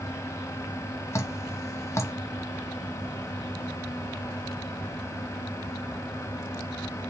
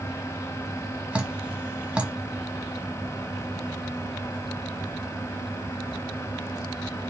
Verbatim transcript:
(no speech)